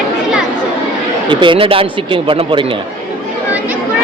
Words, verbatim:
இப்போ என்ன டான்ஸ் பண்ண போறீங்க?